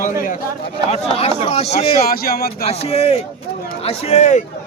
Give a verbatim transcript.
আটশো আশি আমার আশি আশি